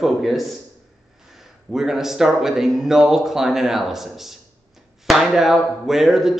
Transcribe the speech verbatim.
focus, we're going to start with a null Klein analysis. Find out where the